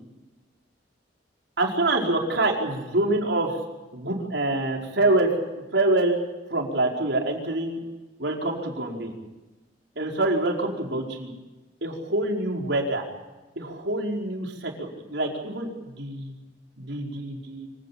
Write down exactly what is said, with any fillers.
As soon as your car is zooming off, good uh, farewell, farewell from Plateau, you're entering, welcome to Gombe. Uh, sorry, welcome to Bauchi. A whole new weather, a whole new setup. Like even the the the, the